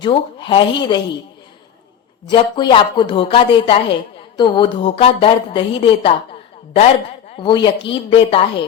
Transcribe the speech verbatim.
जो है ही नहीं। जब कोई आपको धोखा देता है तो वो धोखा दर्द नहीं देता, दर्द वो यकीन देता है।